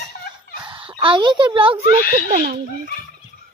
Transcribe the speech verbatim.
आगे के ब्लॉग्स में खुद बनाऊंगी।